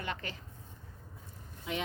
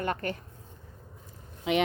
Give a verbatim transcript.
Laki. Ayan.